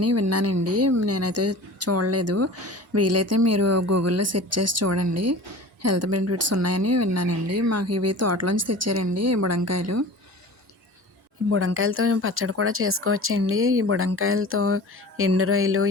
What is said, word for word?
విన్నానండి, నేనైతే చూడలేదు. వీలైతే మీరు గూగుల్లో సెర్చ్ చేసి చూడండి, హెల్త్ బెనిఫిట్స్ ఉన్నాయని విన్నానండి. మాకు ఇవి తోటలోంచి తెచ్చారండి ఈ బుడంకాయలు. ఈ బుడంకాయలతో పచ్చడి కూడా చేసుకోవచ్చండి. ఈ బుడంకాయలతో ఎండు రొయ్యలు